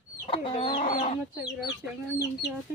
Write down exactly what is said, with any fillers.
Tidak ada amat saya berhasil nyungki hati.